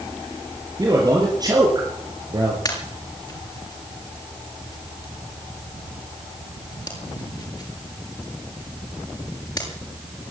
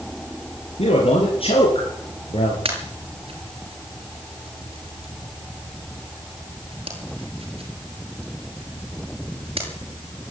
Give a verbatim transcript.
You are going to choke. Well,